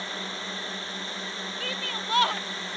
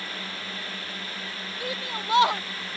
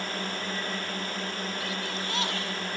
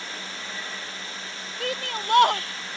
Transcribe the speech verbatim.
Leave me alone!